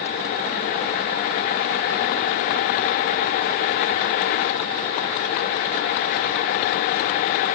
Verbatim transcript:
(no speech)